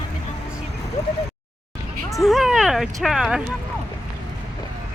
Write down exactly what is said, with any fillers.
Char, char.